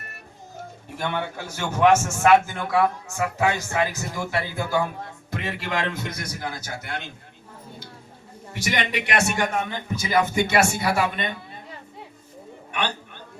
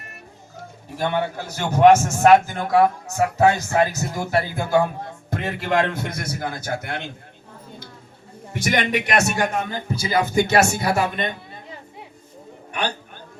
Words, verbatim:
क्योंकि हमारा कल से उपवास है सात दिनों का, सत्ताईस तारीख से दो तारीख तक, तो हम प्रेयर के बारे में फिर से सिखाना चाहते हैं। आमीन। पिछले अंडे क्या सीखा था हमने? पिछले हफ्ते क्या सीखा था हमने?